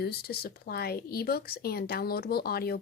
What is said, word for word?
used to supply ebooks and downloadable audio